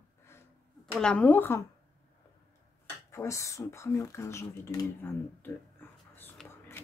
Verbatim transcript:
pour l'amour. Poisson, premier au quinze janvier deux mille vingt-deux. Poisson, premier